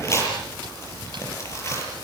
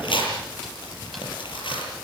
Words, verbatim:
(no speech)